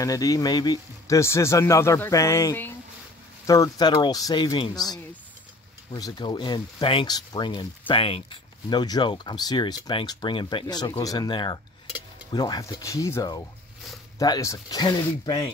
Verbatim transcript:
Kennedy, maybe. This is another, another bank. bank. Third Federal Savings. Nice. Where's it go in? Bank Springing Bank. No joke. I'm serious. Bank Springing Bank. Yeah, so it goes do. in there. We don't have the key, though. That is a Kennedy Bank.